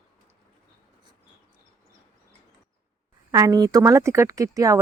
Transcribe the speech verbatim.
आणि तुम्हाला तिखट किती आवडतं